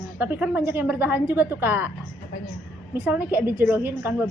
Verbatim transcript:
Nah, tapi kan banyak yang bertahan juga tuh Kak. Apanya? Misalnya kayak dijodohin kan